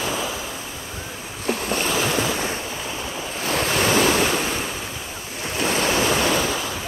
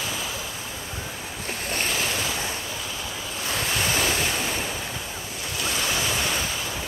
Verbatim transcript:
(no speech)